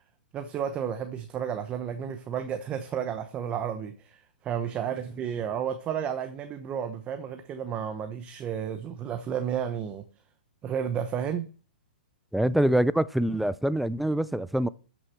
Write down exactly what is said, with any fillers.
في نفس الوقت ما بحبش اتفرج على الافلام الاجنبي، فبلجأ تاني اتفرج على الافلام العربي. فمش عارف ايه، هو اتفرج على اجنبي برعب فاهم، غير كده ما ماليش آه، ذوق في الافلام يعني، غير ده فاهم. يعني انت اللي بيعجبك في الافلام الاجنبي بس الافلام